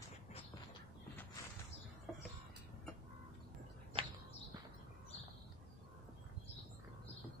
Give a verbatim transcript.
(no speech)